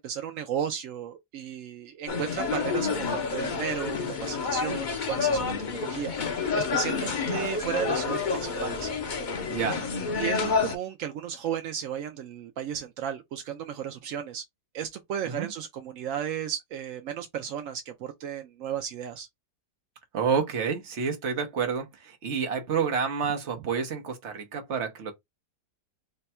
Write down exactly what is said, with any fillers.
empezar un negocio y encuentran barreras en el ámbito de dinero, capacitación o acceso a la tecnología, especialmente fuera de las ciudades principales. Ya. Y es muy común que algunos jóvenes se vayan del Valle Central buscando mejores opciones. Esto puede dejar en Ujú. sus comunidades eh, menos personas que aporten nuevas ideas. Okey, sí, estoy de acuerdo. ¿Y hay programas o apoyos en Costa Rica para que los